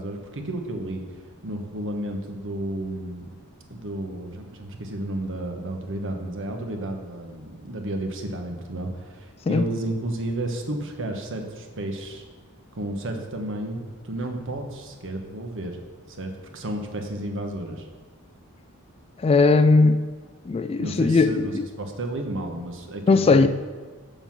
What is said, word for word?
porque aquilo que eu li no regulamento do, do já, já me esqueci do nome da, da autoridade, mas é a autoridade da, da biodiversidade em Portugal. Sim. Eles, inclusive, se tu pescares certos peixes com um certo tamanho, tu não podes sequer devolver, certo? Porque são espécies invasoras. Um, não sei se, eu, se, se posso ter lido mal, mas... Aqui... Não sei.